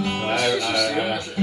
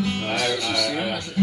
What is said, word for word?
Nej, nej, nej.